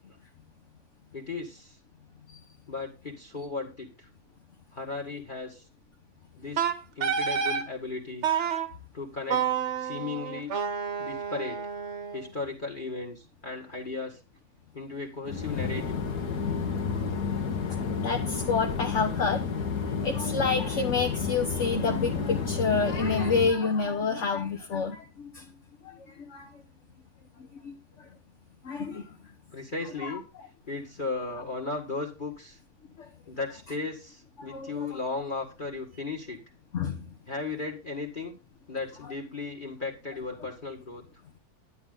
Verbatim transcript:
It is, but it's so worth it. Harari has this incredible ability to connect seemingly disparate historical events and ideas into a cohesive narrative. That's what I have heard. It's like he makes you see the big picture in a way you never have before. Precisely, it's uh, one of those books that stays with you long after you finish it. Have you read anything that's deeply impacted your personal growth?